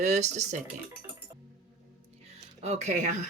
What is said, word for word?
Just a second. Okay, uh,